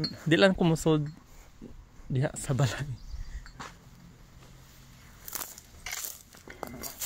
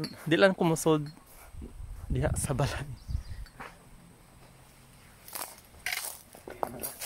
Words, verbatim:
Di lang kumusod diha sa balay.